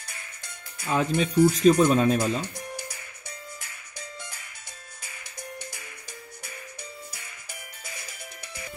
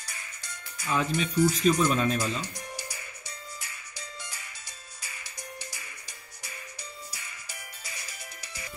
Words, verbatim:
आज मैं फ्रूट्स के ऊपर बनाने वाला हूँ।